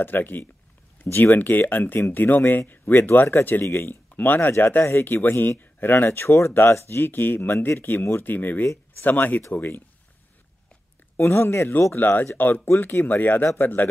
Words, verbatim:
यात्रा की। जीवन के अंतिम दिनों में वे द्वारका चली गईं। माना जाता है कि वहीं रणछोड़ दास जी की मंदिर की मूर्ति में वे समाहित हो गईं। उन्होंने लोकलाज और कुल की मर्यादा पर लगा